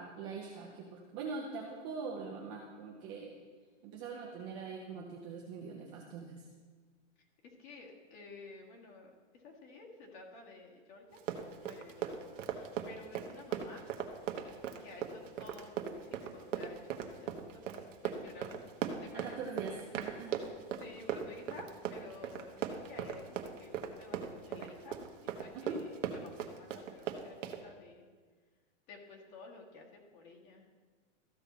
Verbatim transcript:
la hija, que por, bueno, tampoco la mamá, como que empezaron a tener ahí como actitudes medio nefastonas. Es que, eh, bueno, esa serie se trata de Georgia, de, pero es una mamá que ha hecho todo muchísimo, o sea, ha hecho muchas cosas impresionantes. Sí, por su hija, pero lo que hay es que no me va mucho la hija, siento que la mamá no se da cuenta de, de pues todo lo que hace por ella.